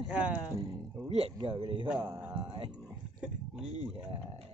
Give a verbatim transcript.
Biết rồi đi rồi.